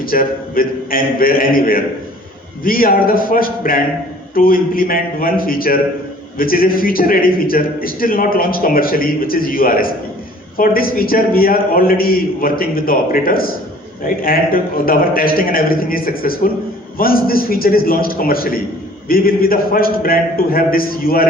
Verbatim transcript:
feature with anywhere, anywhere. We are the first brand to implement one feature which is a future ready feature, still not launched commercially, which is U R S P. For this feature, we are already working with the operators, right? And our testing and everything is successful. Once this feature is launched commercially, we will be the first brand to have this U R S P